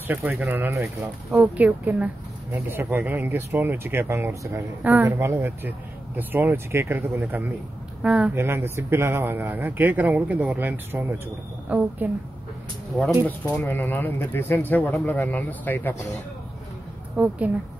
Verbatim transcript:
Step வைக்கணும்னாலும் வைக்கலாம். Okay ஓகேண்ணா. ரெண்டு ஸ்டெப் வைக்கலாம். இங்க ஸ்டோன் வச்சு கேட்பாங்க ஒரு சிலர். பெரும்பாலும் வச்சு இந்த ஸ்டோன் வச்சு கேட்கறது கொஞ்சம் கம்மி. எல்லாம் இந்த சிம்பிளா தான் வாங்குறாங்க. கேட்கறவங்களுக்கு இந்த ஒரு லைன் ஸ்டோன் வச்சு கொடுப்போம். ஓகேண்ணா. உடம்புல ஸ்டோன் வேணும்னாலும் இந்த டிசைன்ஸே உடம்புல வேணும்னாலும் ஸ்ட்ரைட்டா பண்ணலாம். ஓகேண்ணா.